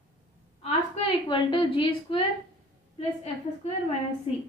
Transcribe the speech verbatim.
R square equal to G square plus F square minus C.